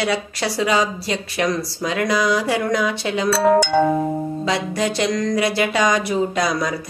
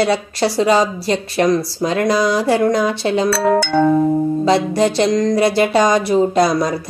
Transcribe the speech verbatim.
रक्षसुराध्यक्षं स्मरणादरुणाचलं बद्धचन्द्रजटाजूटमर्ध